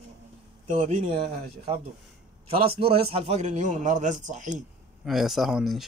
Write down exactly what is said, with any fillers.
توابين يا شيخ عبده. خلاص نور هيصحى الفجر اليوم النهارده لازم تصحيه. ايوه صح.